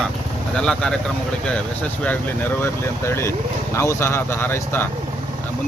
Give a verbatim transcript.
ಅದೆಲ್ಲ ಕಾರ್ಯಕ್ರಮಗಳಿಗೆ ಯಶಸ್ವಿಯಾಗಲಿ, ನೆರವೇರಲಿ ಅಂತ ಹೇಳಿ ನಾವು ಸಹ ಅದು ಹಾರೈಸ್ತಾ